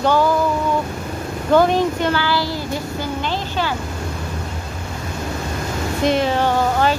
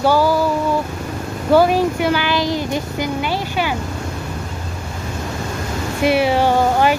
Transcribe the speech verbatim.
Go, going to my destination to